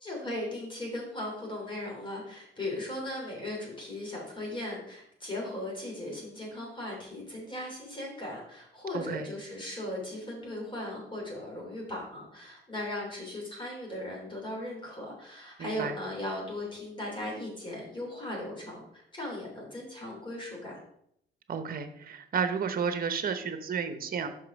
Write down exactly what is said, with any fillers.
就可以定期更换互动内容了，比如说呢，每月主题小测验，结合季节性健康话题，增加新鲜感，或者？OK，就是设积分兑换或者荣誉榜，那让持续参与的人得到认可。还明白。有呢，要多听大家意见，优化流程，这样也能增强归属感。OK，那如果说这个社区的资源有限啊